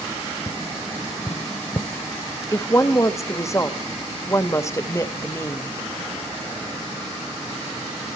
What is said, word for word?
If one wants the result, one must admit the mean.